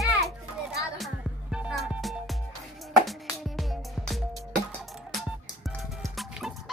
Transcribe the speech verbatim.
(no speech)